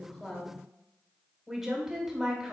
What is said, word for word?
Club. We jumped into my car.